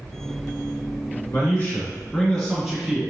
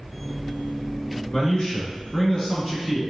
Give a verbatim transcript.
Vanyusha, bring us some chikhir.